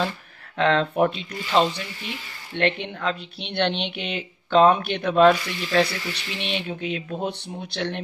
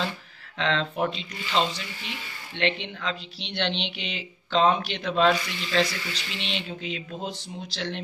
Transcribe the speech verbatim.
forty two thousand की, लेकिन आप यकीन जानिए कि काम के एतबार से ये पैसे कुछ भी नहीं है, क्योंकि ये बहुत स्मूथ चलने